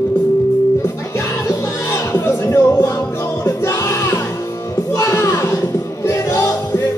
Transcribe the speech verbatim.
I gotta laugh, cause I know I'm gonna die. Why? Get up, get